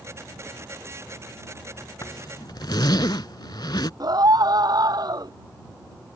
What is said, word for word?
(no speech)